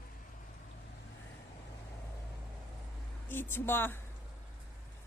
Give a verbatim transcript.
И тьма.